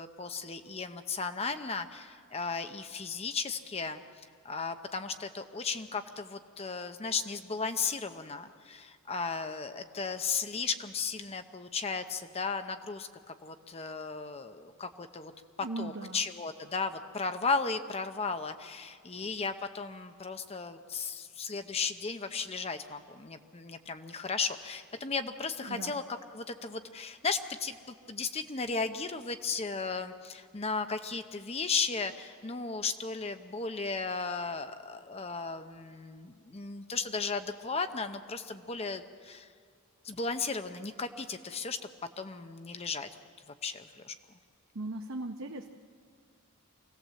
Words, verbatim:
после и эмоционально, а, и физически, а, потому что это очень как-то вот, э, знаешь, не сбалансировано. А, это слишком сильная получается, да, нагрузка, как вот э, какой-то вот Ну да. поток чего-то, да, вот прорвало и прорвало. И я потом просто с- следующий день вообще лежать могу. Мне, мне прям нехорошо. Поэтому я бы просто Да. хотела как вот это вот, знаешь, поти- п- п- действительно реагировать э, на какие-то вещи, ну, что ли, более э, м, не то, что даже адекватно, но просто более сбалансированно, не копить это все, чтобы потом не лежать вот вообще в лёжку. Но на самом деле